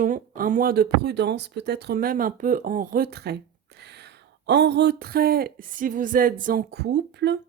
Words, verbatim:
Un mois de prudence, peut-être même un peu en retrait. En retrait si vous êtes en couple,